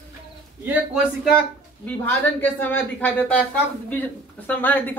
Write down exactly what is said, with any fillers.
ये कोशिका विभाजन के समय दिखाई देता है। कब समय दिखाई